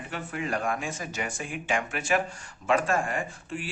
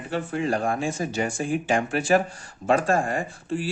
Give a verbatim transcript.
magnetic field लगाने से जैसे ही टेम्परेचर बढ़ता है तो ये